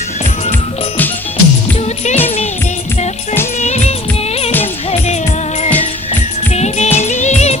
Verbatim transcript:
मेरे सपने नैन भर आए तेरे लिए